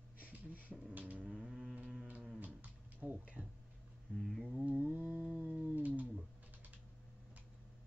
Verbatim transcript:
Oh, cat. Moo.